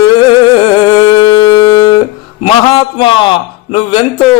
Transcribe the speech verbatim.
మహాత్మా, నువ్వెంతో